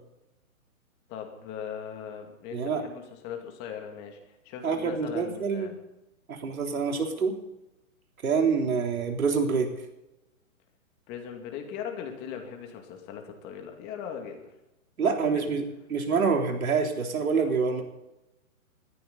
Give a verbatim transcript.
طب آه، يعني يمكن بتحب أنا مسلسلات قصيرة، ماشي. شفت آخر مثلا مسلسل آه، آخر مسلسل أنا شفته كان بريزون بريك. بريزون بريك؟ يا راجل انت اللي ما بتحبش المسلسلات الطويلة يا راجل. لا، مش مش مش معنى ما بحبهاش، بس أنا بقول لك بيبقى